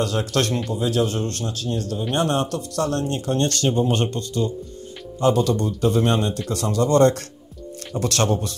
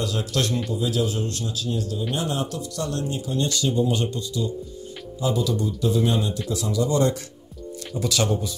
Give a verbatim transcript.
że ktoś mu powiedział, że już naczynie jest do wymiany, a to wcale niekoniecznie, bo może po prostu albo to był do wymiany tylko sam zaworek, albo trzeba po prostu